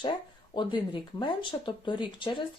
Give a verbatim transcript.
один рік менше, тобто рік через